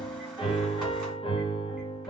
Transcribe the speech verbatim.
(no speech)